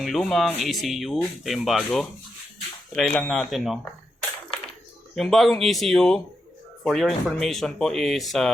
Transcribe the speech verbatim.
Yung lumang E C U, ito yung bago. Try lang natin, no. Yung bagong E C U, for your information po, is uh,